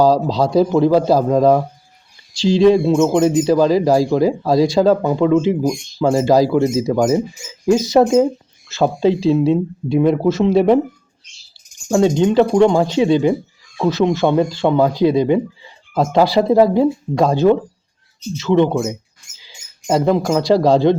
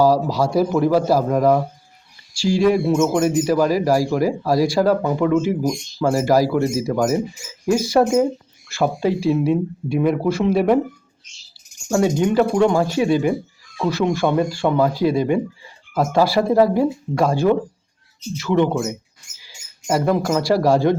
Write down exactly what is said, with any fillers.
ভাতের পরিবর্তে আপনারা চিড়ে গুঁড়ো করে দিতে পারেন ড্রাই করে, আর এছাড়া পাঁপড় রুটি মানে ড্রাই করে দিতে পারেন। এর সাথে সপ্তাহে তিন দিন ডিমের কুসুম দেবেন, মানে ডিমটা পুরো মাখিয়ে দেবেন, কুসুম সমেত সব মাখিয়ে দেবেন। আর তার সাথে রাখবেন গাজর ঝুড়ো করে, একদম কাঁচা গাজর